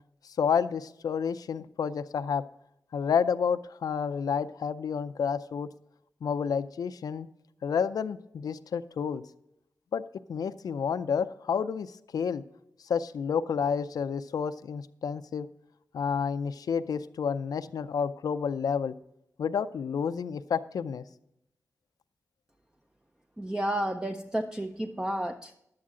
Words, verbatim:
soil restoration projects. I have read about uh, relied heavily on grassroots mobilization rather than digital tools. But it makes me wonder, how do we scale such localized, resource intensive uh, initiatives to a national or global level without losing effectiveness? Yeah, that's the tricky part.